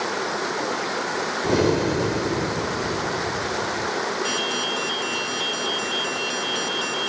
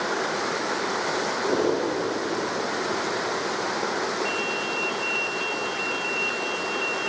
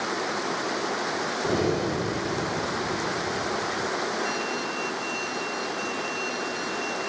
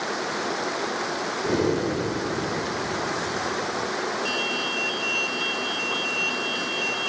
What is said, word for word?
(no speech)